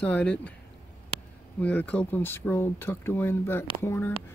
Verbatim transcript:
Tied it. We got a Copeland scroll tucked away in the back corner.